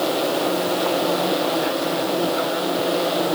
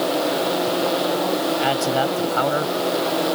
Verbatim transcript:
Add to that the cover.